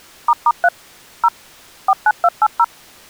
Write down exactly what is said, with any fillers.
(no speech)